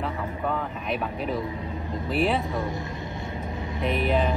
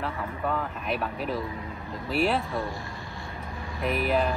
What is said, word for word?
nó không có hại bằng cái đường đường mía thường. Thì